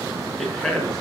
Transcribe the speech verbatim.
It had